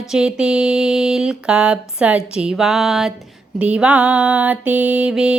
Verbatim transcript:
चे तेल कापसाची वात दिवा ते